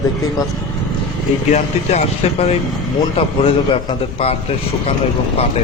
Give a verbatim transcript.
দেখতেই পাচ্ছেন এই গ্রামটিতে আসতে পারে মনটা ভরে যাবে আপনাদের পাটে শুকানো এবং পাটে